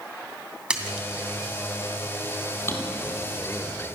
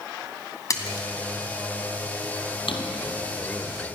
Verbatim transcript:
(no speech)